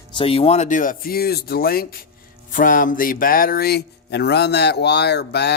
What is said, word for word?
So you want to do a fused link from the battery and run that wire back